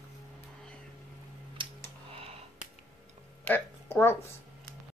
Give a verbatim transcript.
Eh, gross.